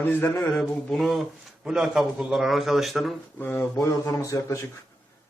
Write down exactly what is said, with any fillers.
Analizlerine göre bu, bunu bu lakabı kullanan arkadaşların e, boy ortalaması yaklaşık